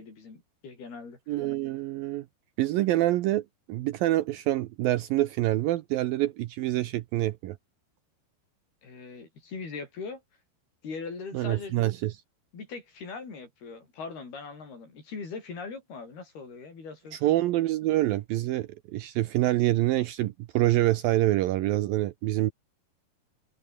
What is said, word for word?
bizim genelde. Ee, bizde genelde bir tane şu an dersimde final var. Diğerleri hep iki vize şeklinde yapıyor. Ee, iki vize yapıyor. Diğerleri sadece finalsiz. Bir tek final mi yapıyor? Pardon ben anlamadım. İki vize final yok mu abi? Nasıl oluyor ya? Bir daha söyle. Çoğunda bizde öyle. Bizde işte final yerine işte proje vesaire veriyorlar. Biraz hani bizim